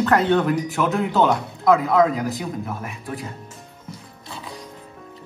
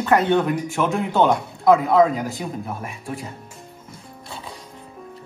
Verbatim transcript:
看一月份的条终于到了，二零二二年的新粉条，来走起来。